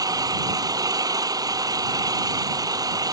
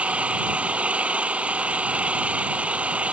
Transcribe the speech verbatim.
(no speech)